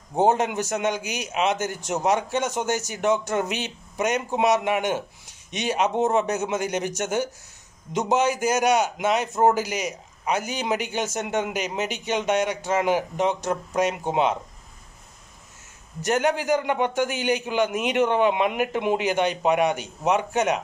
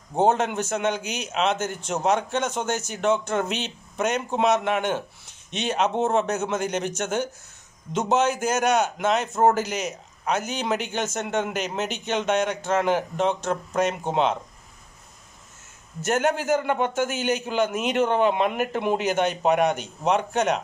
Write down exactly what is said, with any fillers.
Golden visa നൽകി ആദരിച്ചു. വർക്കല സ്വദേശി ഡോക്ടർ വി പ്രേംകുമാറിനാണ് ഈ അപൂർവ ബഹുമതി ലഭിച്ചത്. ദുബായ് ദേര നായ്ഫ് റോഡിലെ അലി മെഡിക്കൽ സെന്ററിന്റെ മെഡിക്കൽ ഡയറക്ടറാണ് ഡോക്ടർ പ്രേംകുമാർ. ജലവിതരണ പദ്ധതിയിലേക്കുള്ള നീരുറവ മണ്ണിട്ട് മൂടിയതായി പരാതി. വർക്കല